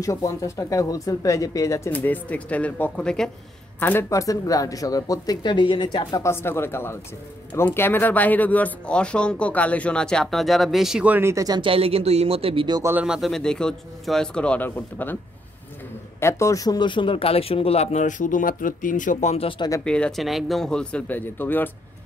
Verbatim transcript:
তিনশো পঞ্চাশ টাকায় হোলসেল প্রাইজে পেয়ে যাচ্ছেন দেশ টেক্সটাইলের পক্ষ থেকে হান্ড্রেড পার্সেন্ট গ্যারান্টি সহকারে। প্রত্যেকটা ডিজাইনে চারটা পাঁচটা করে কালার আছে এবং ক্যামেরার বাইরে ভিউয়ার্স অসংখ্য কালেকশন আছে। আপনারা যারা বেশি করে নিতে চান চাইলে কিন্তু ইমোতে ভিডিও কলের মাধ্যমে দেখেও চয়েস করে অর্ডার করতে পারেন। এত সুন্দর সুন্দর কালেকশনগুলো আপনারা শুধুমাত্র তিনশো পঞ্চাশ টাকা পেয়ে যাচ্ছেন একদম হোলসেল প্রাইজে। তো ভিউয়ার্স